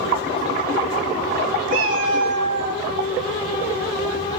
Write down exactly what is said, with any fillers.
(no speech)